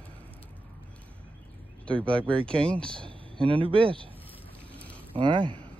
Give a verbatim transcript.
Three Blackberry Canes in a new bed. All right.